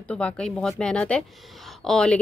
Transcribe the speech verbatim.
तो वाकई बहुत मेहनत है और लेकिन